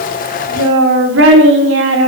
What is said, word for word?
You're running at